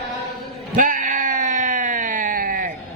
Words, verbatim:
Back!